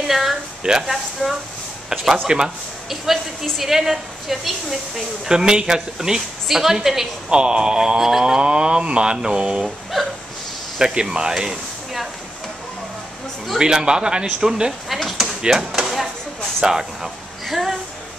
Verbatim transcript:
Ja? Darfst noch? Hat Spaß ich, gemacht? Ich wollte die Sirene für dich mitbringen. Für mich hast du nicht? Sie wollte nicht? nicht. Oh, Mano. Sehr gemein. Ja. Wie lange war da? Eine Stunde? Eine Stunde. Ja? Ja, super. Sagenhaft.